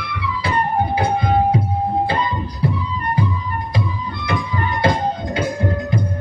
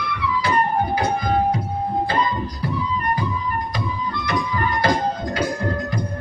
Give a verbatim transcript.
(no speech)